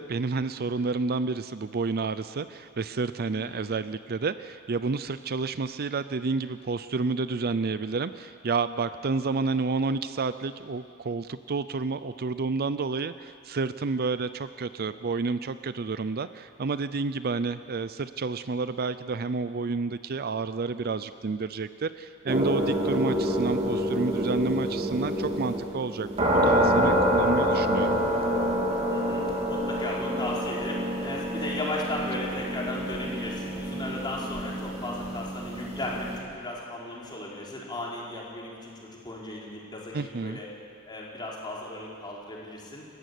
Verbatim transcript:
Benim, hani, sorunlarımdan birisi bu boyun ağrısı ve sırt, hani, özellikle de. Ya, bunu sırt çalışmasıyla dediğin gibi postürümü de düzenleyebilirim. Ya, baktığın zaman, hani, on on iki saatlik o koltukta oturma oturduğumdan dolayı sırtım, böyle, çok kötü, boynum çok kötü durumda. Ama dediğin gibi, hani, eee, sırt çalışmaları belki de hem o boyundaki ağrıları birazcık dindirecektir hem de o dik durma açısından, postürümü düzenleme açısından çok mantıklı olacaktır. Bu tavsiyeni kullanmayı düşünüyorum. Mutlaka bunu tavsiye ederim. Eee, bir de yavaştan böyle tekrardan dönebilirsin. Uzunlarından sonra çok fazla kaslarına yüklenme. Çünkü biraz hamlamış olabilirsin. Ani bir benim için çocuk oyuncağıydı deyip gaza Hı gelip hı. böyle, eee, biraz fazla ağırlık kaldırabilirsin.